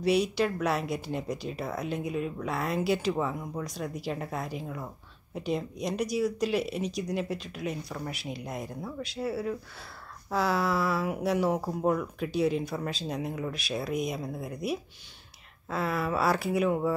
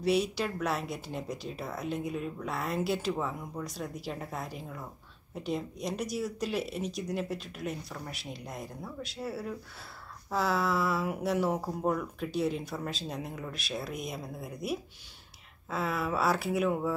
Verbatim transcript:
Weighted ബ്ലാങ്കറ്റിനെ പറ്റിയിട്ടോ അല്ലെങ്കിൽ ഒരു blanket വാങ്ങുമ്പോൾ ശ്രദ്ധിക്കേണ്ട കാര്യങ്ങളോ പറ്റിയ എൻ്റെ ജീവിതത്തിൽ എനിക്കിതിനെ പറ്റിയിട്ടുള്ള ഇൻഫർമേഷൻ ഇല്ലായിരുന്നു. പക്ഷേ ഒരു ഞാൻ നോക്കുമ്പോൾ കിട്ടിയ ഒരു ഇൻഫർമേഷൻ ഞാൻ നിങ്ങളോട് ഷെയർ ചെയ്യാമെന്ന് കരുതി. ആർക്കെങ്കിലും ഉപ